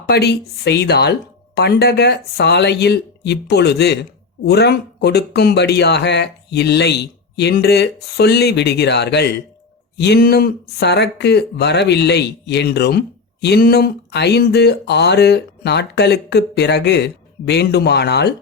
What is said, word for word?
அப்படி செய்தால் பண்டக சாலையில் இப்பொழுது உரம் கொடுக்கும்படியாக இல்லை என்று சொல்லிவிடுகிறார்கள். இன்னும் சரக்கு வரவில்லை என்றும் இன்னும் ஐந்து ஆறு நாட்களுக்கு பிறகு வேண்டுமானால்